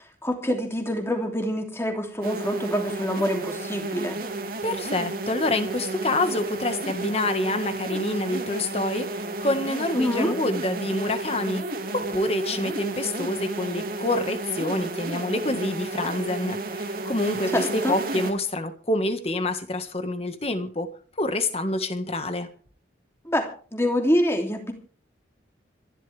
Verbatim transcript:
Coppia di titoli proprio per iniziare questo confronto proprio sull'amore impossibile. Perfetto, allora in questo caso potresti abbinare Anna Karenina di Tolstoi con Norwegian Mh-mh. Wood di Murakami, oppure Cime tempestose con le correzioni, chiamiamole così, di Franzen. Comunque queste Certo. coppie mostrano come il tema si trasformi nel tempo, pur restando centrale. Beh, devo dire gli abbi